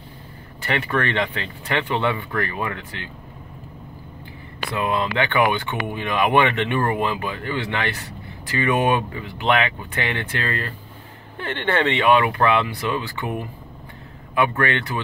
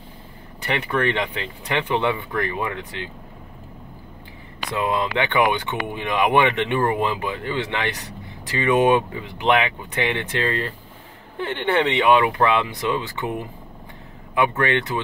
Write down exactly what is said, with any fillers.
tenth grade, I think. tenth or eleventh grade, one of the two. So um, that car was cool. You know, I wanted the newer one, but it was nice. Two-door, it was black with tan interior. It didn't have any auto problems, so it was cool. Upgraded to a